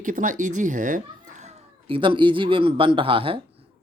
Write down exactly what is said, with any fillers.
कितना इजी है, एकदम इजी वे में बन रहा है।